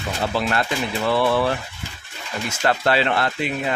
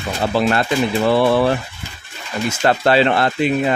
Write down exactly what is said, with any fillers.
Kung abang natin, medyo mag-stop tayo ng ating uh,